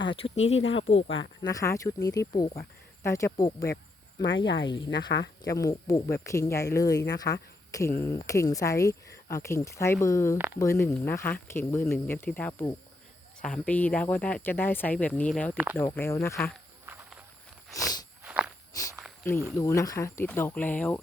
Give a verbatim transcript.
ชุดนี้ที่เราปลูกอ่ะนะคะชุดนี้ที่ปลูกอ่ะเราจะปลูกแบบไม้ใหญ่นะคะจะหมูปลูกแบบเข่งใหญ่เลยนะคะเข่งเข่งไซส์เข่งไซส์เบอร์เบอร์หนึ่งนะคะเข่งเบอร์หนึ่งที่ดาวปลูกสามปีดาวก็ได้จะได้ไซส์แบบนี้แล้วติดดอกแล้วนะคะนี่ดูนะคะติดดอกแล้ว